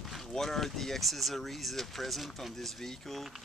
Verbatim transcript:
What are the accessories uh, present on this vehicle?